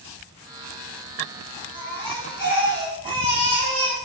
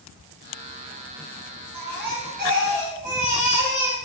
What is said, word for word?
(no speech)